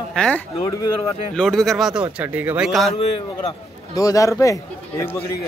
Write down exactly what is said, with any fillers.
हैं? लोड भी करवाते हैं। लोड भी करवाते हो? अच्छा ठीक है भाई। कहाँ? दो हजार रुपये एक बकरी के।